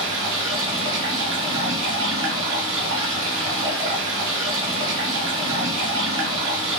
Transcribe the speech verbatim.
(no speech)